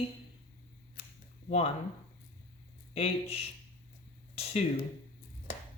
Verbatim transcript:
one H two